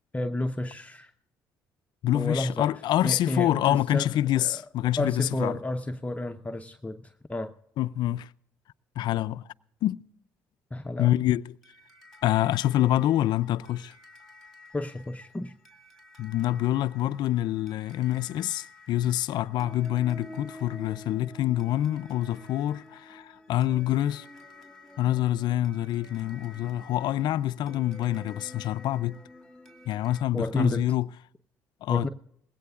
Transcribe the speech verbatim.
بلو فيش. بلو هو فيش لحظة. ار ار هي سي هي اربعة. اه ما كانش فيه تستخدم ديس، ما كانش ار فيه سي ديس فعلا. اربعة ار سي اربعة يا نهار اسود. اه مهم. حلاوة. جميل حلاوة. جدا. آه، اشوف اللي بعده ولا انت تخش؟ خش خش خش. ده بيقول لك برضو ان ال إم إس إس uses أربعة bit binary code for selecting one of the four algorithms rather than the real name of the. هو اي نعم بيستخدم باينري بس مش أربعة بت، يعني مثلا هو بيختار اتنين بت. زيرو. هو اه اتنين